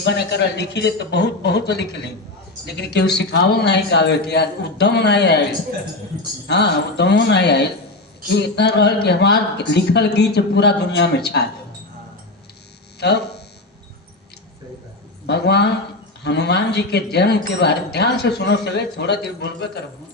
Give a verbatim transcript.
मैंने कर लिखी ले तो बहुत बहुत लिख ले, लेकिन केहू सिखावो नहीं गावे के यार, उद्यम नहीं आए। हाँ उद्यम नहीं आए कि इतना रह कि हमार लिखल गीत पूरा दुनिया में छाए। तब भगवान हनुमान जी के जन्म के बारे में ध्यान से सुनो सवे, थोड़ा देर बोलबे करबो।